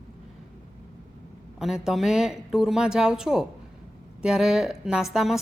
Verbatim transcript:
અને તમે ટૂરમાં જાઓ છો ત્યારે નાસ્તામાં